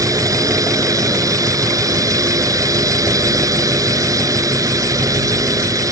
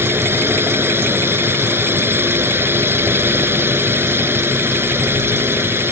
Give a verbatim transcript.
(no speech)